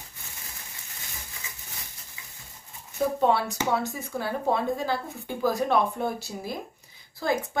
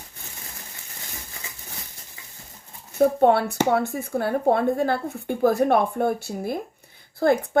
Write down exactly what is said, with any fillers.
So Pond's Pond's తీసుకున్నాను. Pond's అయితే నాకు ఫిఫ్టీ పర్సెంట్ ఆఫ్లో వచ్చింది. So expire